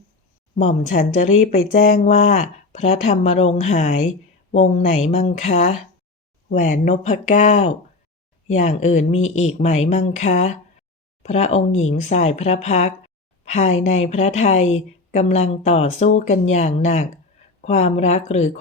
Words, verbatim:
หม่อมฉันจะรีบไปแจ้งว่าพระธรรมรงค์หายวงไหนมั่งคะแหวนนพเก้าอย่างอื่นมีอีกไหมมั่งคะพระองค์หญิงสายพระพักตร์ภายในพระทัยกำลังต่อสู้กันอย่างหนักความรักหรือ